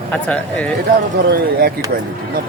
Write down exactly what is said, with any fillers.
আচ্ছা, এটা আরো ধরো একই কোয়ালিটি না?